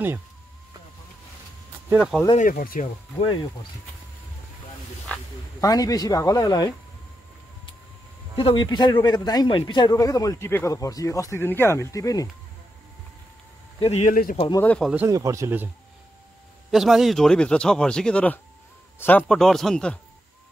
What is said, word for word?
नि त्यो त फल्दैन यो फर्सी अब गयो यो फर्सी पानी बेसी भएको होला यसलाई है त्यो त उयो पछाडि रोपेको त दामी भयो नि पछाडि रोपेको त मैले टिपेको त फर्सी अस्ति दिन क्या हामीले टिपेँ नि त्यो त यसले चाहिँ फल मजाले फल्दैछ नि यो फर्सीले चाहिँ यसमा चाहिँ झोडीभित्र छ फर्सी कि तर साँपको डर छ नि त